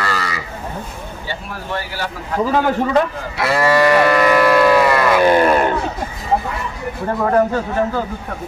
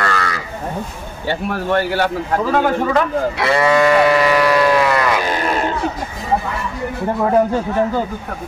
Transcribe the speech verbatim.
এক মাস বয়স গেলে আপনার ছোটটা না ছোটটা ওটা ওটা আনছো ছোট আনছো দুধ